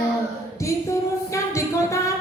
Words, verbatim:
Diturunkan di kota